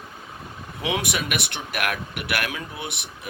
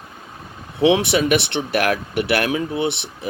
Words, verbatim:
Holmes understood that the diamond was